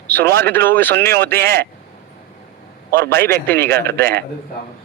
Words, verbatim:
शुरुआत में तो लोगों की सुननी होती हैं और वही व्यक्ति नहीं करते हैं।